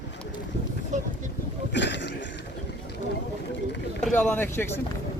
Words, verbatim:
Bir alan ekeceksin.